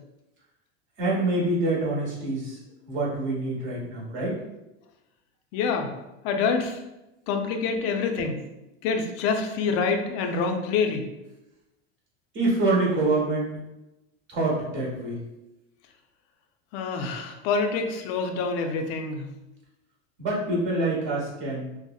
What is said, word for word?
And maybe that honesty is what we need right now, right? Yeah, adults complicate everything. Kids just see right and wrong clearly. If only government thought that way. Uh, Politics slows down everything. But people like us can